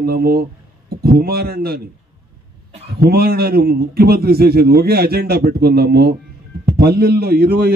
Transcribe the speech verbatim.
కుమారన్నని కుమారన్నని ముఖ్యమంత్రి చేసేది ఒకే అజెండా పెట్టుకున్నాము. పల్లెల్లో ఇరవై